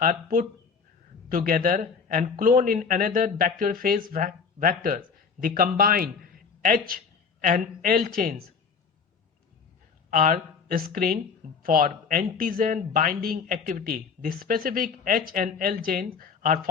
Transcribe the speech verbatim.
are put together and cloned in another bacteriophage vectors. The combined H and L chains are screened for antigen binding activity. The specific H and L chains are